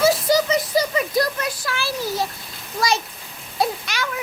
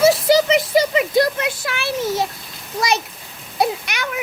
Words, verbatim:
was super, super duper shiny, like an hour